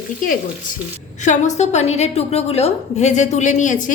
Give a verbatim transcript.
দিকে এগোচ্ছি। সমস্ত পনিরের টুকরোগুলো ভেজে তুলে নিয়েছি।